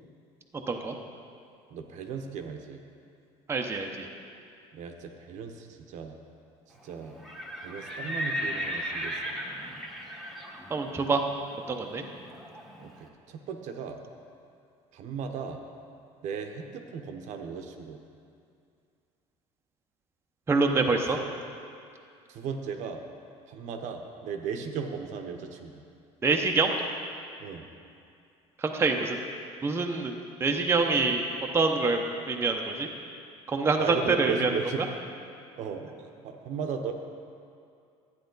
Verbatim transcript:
어떤 거? 너 밸런스 게임 알지? 알지, 알지. 내가 진짜 밸런스 진짜 진짜 밸런스 딱 맞는 게임을 하나 준비했어. 한번 줘봐. 어떤 건데? 오케이. 첫 번째가 밤마다 내 핸드폰 검사하는 여자친구. 별론데 벌써? 두 번째가 밤마다 내 내시경 검사하는 여자친구. 내시경? 응. 갑자기 무슨 무슨 내시경이 어떤 걸 의미하는 거지? 건강 상태를 의미하는 건가? 어. 아, 밤마다 너